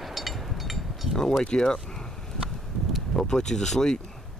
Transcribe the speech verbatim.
I'll wake you up. I'll put you to sleep.